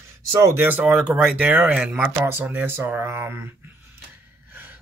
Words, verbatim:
So there's the article right there, and my thoughts on this are um